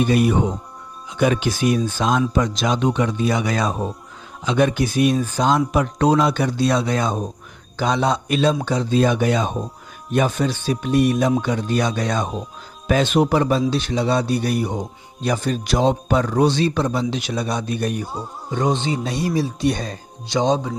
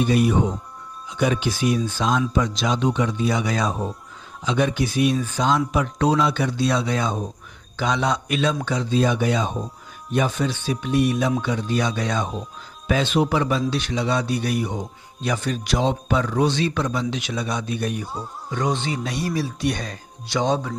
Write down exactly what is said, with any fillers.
गई हो, अगर किसी इंसान पर जादू कर दिया गया हो, अगर किसी इंसान पर टोना कर दिया गया हो, काला इलम कर दिया गया हो या फिर सिपली इलम कर दिया गया हो, पैसों पर बंदिश लगा दी गई हो या फिर जॉब पर रोज़ी पर बंदिश लगा दी गई हो। रोज़ी नहीं मिलती है, जॉब